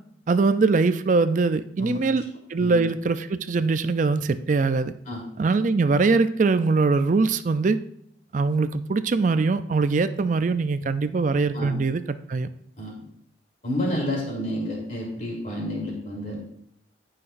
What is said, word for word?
அது வந்து லைஃப்ல வந்து அது இனிமேல் இல்ல இருக்கிற ஃபியூச்சர் ஜெனரேஷனுக்கு அது வந்து செட்டே ஆகாது. ஆ. அதனால நீங்க வரையறுக்கிற உங்களோட ரூல்ஸ் வந்து அவங்களுக்கு புடிச்ச மாரியும், அவங்களுக்கு ஏத்த மாரியும் நீங்க கண்டிப்பா வரையறுக்க ஆ. வேண்டியது கட்டாயம். ஆ. ரொம்ப நல்லா சொன்னீங்க. எப்படி குழந்தைங்களுக்கு வந்து